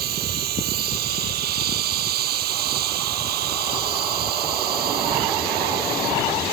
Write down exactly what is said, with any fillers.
(no speech)